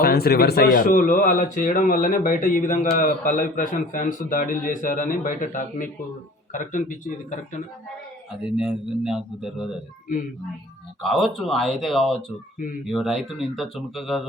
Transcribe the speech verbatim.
Fans reverse అయ్యారు. షోలో అలా చేయడం వల్లనే బయట ఈ విధంగా పల్లవి ప్రశాంత్ ఫ్యాన్స్ దాడులు చేశారని బయట టాక్. మీకు కరెక్ట్ అనిపించి ఇది కరెక్ట్ అని? అది నాకు తెలియదు. అది కావచ్చు, అయితే కావచ్చు. ఈ రైతును ఇంత చునుకగా